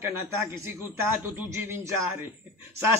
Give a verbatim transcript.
Canatà che si cuttato tu ci vinciare.